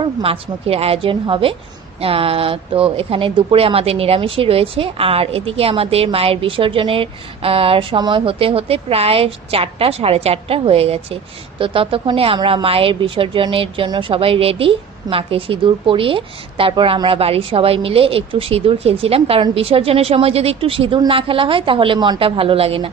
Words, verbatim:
মাছমুখির আয়োজন হবে। তো এখানে দুপুরে আমাদের নিরামিষই রয়েছে। আর এদিকে আমাদের মায়ের বিসর্জনের সময় হতে হতে প্রায় চারটা সাড়ে চারটা হয়ে গেছে। তো ততক্ষণে আমরা মায়ের বিসর্জনের জন্য সবাই রেডি। মাকে সিঁদুর পরিয়ে তারপর আমরা বাড়ির সবাই মিলে একটু সিঁদুর খেলছিলাম, কারণ বিসর্জনের সময় যদি একটু সিঁদুর না খেলা হয় তাহলে মনটা ভালো লাগে না।